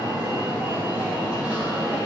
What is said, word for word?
(no speech)